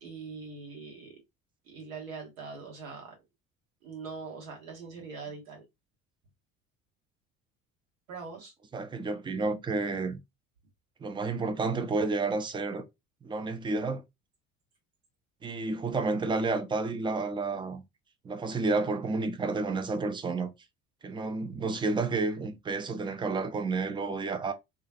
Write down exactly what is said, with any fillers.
y, y la lealtad, o sea, no, o sea, la sinceridad y tal. Para vos. O sea, que yo opino que lo más importante puede llegar a ser la honestidad y justamente la lealtad y la, la, la facilidad de poder comunicarte con esa persona. Que no, no sientas que es un peso tener que hablar con él o diga, ah,